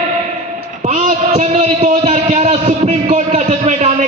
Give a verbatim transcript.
पांच जनवरी दो हजार ग्यारह सुप्रीम कोर्ट का जजमेंट आने